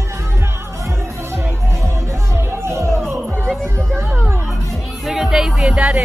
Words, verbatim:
Look at Daisy and Daddy.